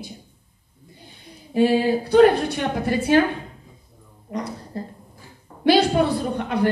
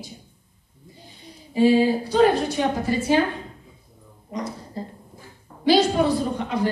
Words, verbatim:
Które wrzuciła Patrycja? My już po rozruchu, a wy?